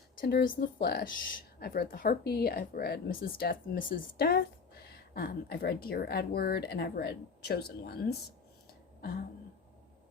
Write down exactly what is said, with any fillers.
Tender is the Flesh. I've read The Harpy, I've read Missus Death, Missus Death, um, I've read Dear Edward, and I've read Chosen Ones. Um,